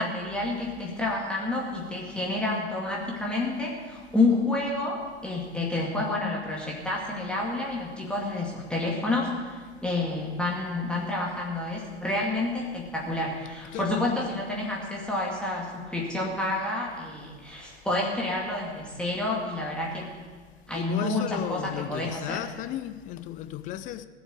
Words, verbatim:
material que estés trabajando y te genera automáticamente un juego este, que después, bueno, lo proyectás en el aula y los chicos desde sus teléfonos eh, van, van trabajando. Es realmente espectacular. Por supuesto, si no tenés acceso a esa suscripción paga, eh, podés crearlo desde cero y la verdad que hay muchas cosas que podés hacer. ¿Dani, en, tu, en tus clases?